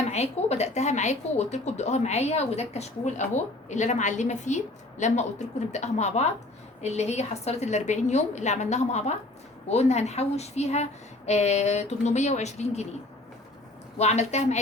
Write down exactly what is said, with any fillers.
معاكم بداتها معاكم وقلت لكم ابداوها معايا، وده الكشكول اهو اللي انا معلمه فيه لما قلت لكم نبداها مع بعض، اللي هي حصاله ال أربعين يوم اللي عملناها مع بعض، وقلنا هنحوش فيها آه ثمنمية وعشرين جنيه، وعملتها معاكم